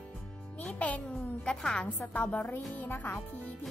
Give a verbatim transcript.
นี่เป็นกระถางสตรอเบอรี่นะคะที่